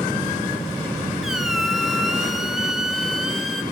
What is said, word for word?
(no speech)